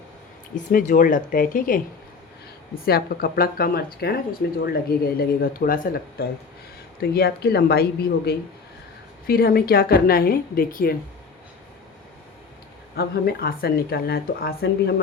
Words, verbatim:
इसमें जोड़ लगता है, ठीक है। इससे आपका कपड़ा कम अर्च का है ना, तो उसमें जोड़ लगेगा ही लगेगा, थोड़ा सा लगता है। तो ये आपकी लंबाई भी हो गई। फिर हमें क्या करना है, देखिए अब हमें आसन निकालना है। तो आसन भी हम